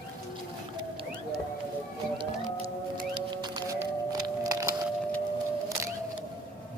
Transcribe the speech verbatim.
(no speech)